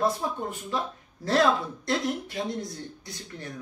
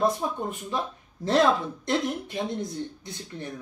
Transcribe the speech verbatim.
Basmak konusunda ne yapın? Edin, kendinizi disiplin edin.